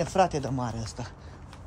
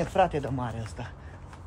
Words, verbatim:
Frate, de mare asta.